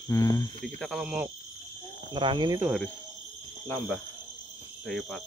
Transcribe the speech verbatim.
Hmm. Jadi kita kalau mau nerangin itu harus nambah daya pacu.